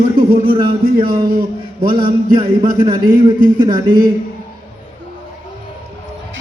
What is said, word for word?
ทุกคนของเราที่เอาหมอลำใหญ่มาขนาดนี้เวทีขนาดนี้